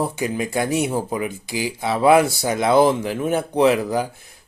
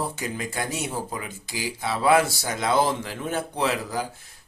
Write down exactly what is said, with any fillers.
que el mecanismo por el que avanza la onda en una cuerda